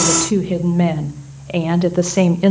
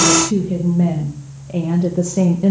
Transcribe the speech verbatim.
with two hidden men, and at the same